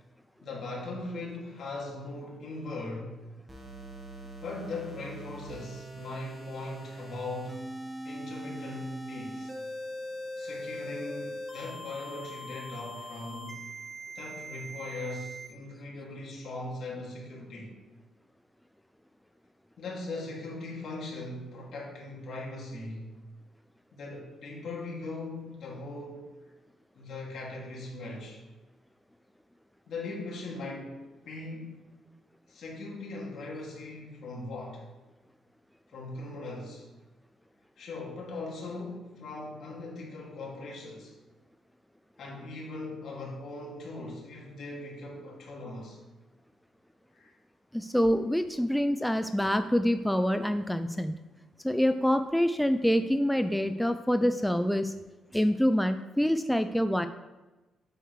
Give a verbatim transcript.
The battlefield has moved inward, but that reinforces my point about intermittent needs. Securing that biometric data from theft requires incredibly strong cybersecurity. That's a security function protecting privacy. The deeper we go, the more the categories merge. The deep question might be security and privacy from what? From criminals, sure, but also from unethical corporations and even our own tools if they become autonomous. So, which brings us back to the power and consent. So, a corporation taking my data for the service improvement feels like a one.